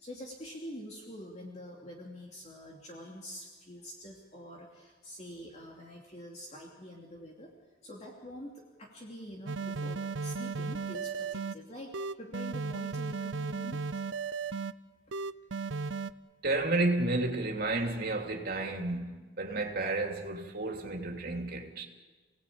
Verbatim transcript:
So it's especially useful when the weather makes uh, joints feel stiff, or say uh, when I feel slightly under the weather. So that warmth actually, you know, before sleeping feels protective, like preparing the body to wake up for the night. Turmeric milk reminds me of the time when my parents would force me to drink it.